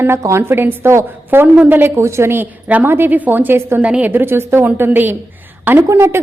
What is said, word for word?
అన్న కాన్ఫిడెన్స్ తో ఫోన్ ముందలే కూర్చొని రమాదేవి ఫోన్ చేస్తుందని ఎదురు చూస్తూ ఉంటుంది. అనుకున్నట్టు